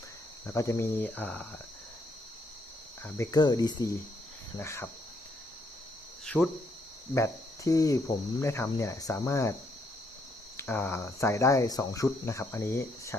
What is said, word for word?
แล้วก็จะมีเบเกอร์ ดี ซี นะครับชุดแบตที่ผมได้ทำเนี่ยสามารถใส่ได้สองชุดนะครับอันนี้ใช้